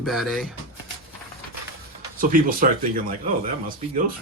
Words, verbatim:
Bad A. So people start thinking like, oh, that must be Ghost